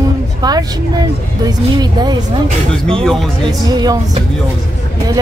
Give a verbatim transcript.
Parte, né? dois mil e dez, né? dois mil e onze. dois mil e onze. dois mil e onze.